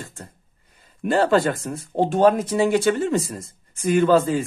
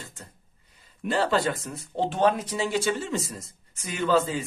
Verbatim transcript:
Ne yapacaksınız? O duvarın içinden geçebilir misiniz? Sihirbaz değilsiniz.